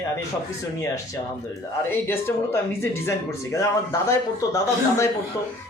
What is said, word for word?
আমি সব কিছু নিয়ে আসছি আলহামদুলিল্লাহ। আর এই ড্রেসটা মূলত আমি নিজে ডিজাইন করছি, কারণ আমার দাদাই পড়তো, দাদা দাদাই পড়তো,